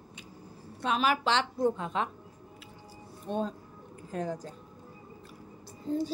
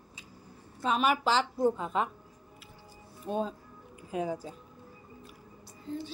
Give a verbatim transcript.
তো আমার পাত পুরো ফাঁকা, ও হেরে গেছে।